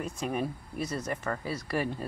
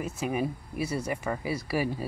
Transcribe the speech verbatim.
He's singing, uses it for his good.